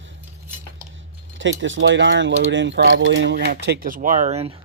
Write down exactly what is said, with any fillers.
take this light iron load in probably, and we're gonna have to take this wire in.